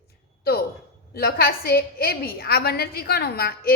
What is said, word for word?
તો લખાશે એ બી. આ બંને ત્રિકોણોમાં